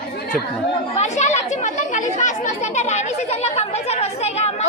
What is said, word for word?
వర్షాలు వచ్చి మొత్తం కలిసి వాసన వస్తాయి అంటే రైనీ సీజన్ లో కంపల్సరీ వస్తాయి.